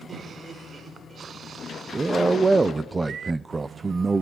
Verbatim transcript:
They are well, replied Pencroft, who no